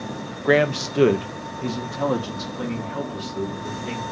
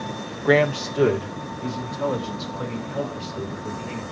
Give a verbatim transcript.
Graham stood, his intelligence clinging helplessly to the table.